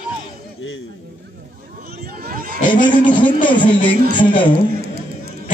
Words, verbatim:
এইবাৰ কিন্তু সুন্দৰ ফিল্ডিং ফিল্ডাৰ